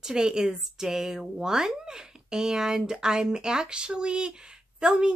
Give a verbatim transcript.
Today is day one, and I'm actually filming